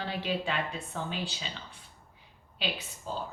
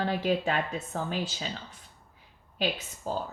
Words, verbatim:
I'm going to get that the summation of x bar